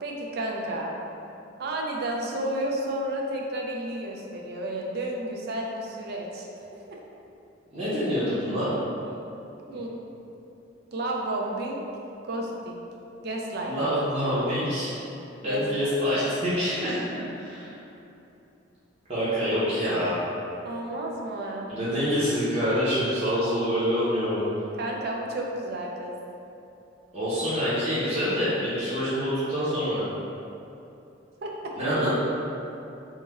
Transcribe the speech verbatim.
Peki kanka. Aniden soğuyor sonra tekrar ilgi gösteriyor. Öyle döngüsel bir süreç. Ne dinliyordun lan? L- Love bombing, ghosting, gaslighting. Love bombing and gaslighting. Kanka yok ya. Olmaz mı? Bu ne dengesizlik kardeşim? Sağa sola belli olmuyor. Kankam çok güzel kız. Olsun kanki güzel de beni psikolojim bozduktan sonra. Ne anladın?